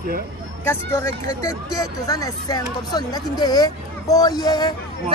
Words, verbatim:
kasi to regretter te tozana sengo biso lingaki nde boye